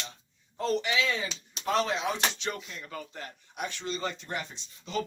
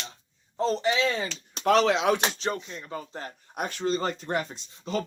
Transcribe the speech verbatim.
Oh, and by the way, I was just joking about that. I actually really like the graphics. The whole